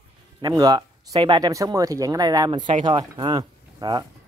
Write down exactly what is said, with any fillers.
ném ngựa. Xoay ba trăm sáu mươi thì dẫn cái này ra mình xoay thôi. À, đó.